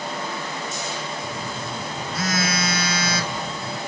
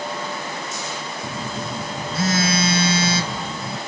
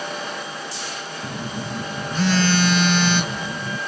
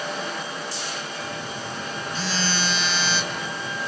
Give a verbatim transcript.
(no speech)